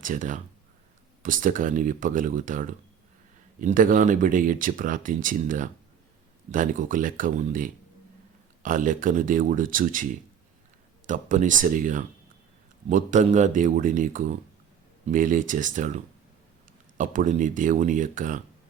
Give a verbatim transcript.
చేత పుస్తకాన్ని విప్పగలుగుతాడు. ఇంతగానో బిడ్డ ఏడ్చి ప్రార్థించిందా? దానికి ఒక లెక్క ఉంది. ఆ లెక్కను దేవుడు చూచి తప్పనిసరిగా మొత్తంగా దేవుడు నీకు మేలే చేస్తాడు. అప్పుడు నీ దేవుని యొక్క